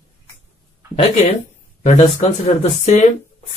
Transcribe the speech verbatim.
Again, let us consider the same